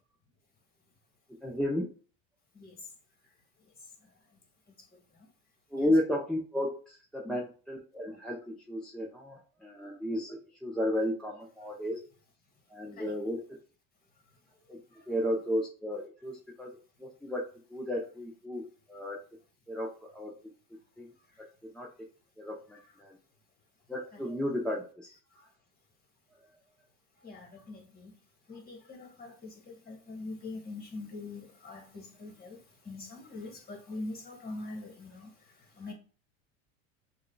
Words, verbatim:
You can hear me? Yes, yes, uh, it's good now. We Yes, were talking about the mental and health issues. You know, uh, these issues are very common nowadays, and uh, correct. we should taking care of those uh, issues because mostly what we do that we do uh, take care of our physical things, but we're not taking care of mental health. What do Correct. you regard this? Yeah, definitely. We take care of our physical health or we pay attention to our physical health in some ways, but we miss out on our, you know,